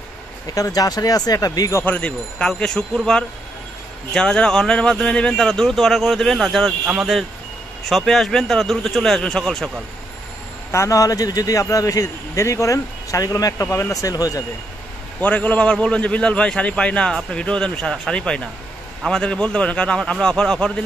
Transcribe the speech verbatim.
এখানে যা শাড়ি আছে একটা বিগ অফারে দিব কালকে শুক্রবার। যারা যারা অনলাইনের মাধ্যমে নেবেন তারা দ্রুত অর্ডার করে দেবেন, আর যারা আমাদের শপে আসবেন তারা দ্রুত চলে আসবেন সকাল সকাল। তা না হলে যদি যদি আপনারা বেশি দেরি করেন শাড়িগুলো একটা পাবেন না, সেল হয়ে যাবে। পরে এগুলো আবার বলবেন যে বিল্লাল ভাই শাড়ি পাই না, আপনি ভিডিও দেন শাড়ি পাই না, আমাদেরকে বলতে পারেন, কারণ আমরা অফার অফার দিলে